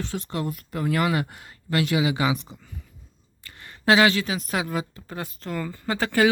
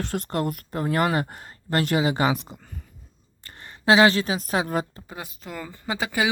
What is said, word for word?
Wszystko uzupełnione i będzie elegancko. Na razie ten serwet po prostu ma takie